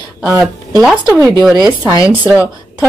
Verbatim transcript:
last video रे science रो